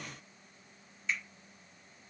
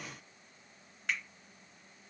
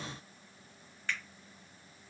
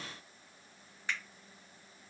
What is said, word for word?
(no speech)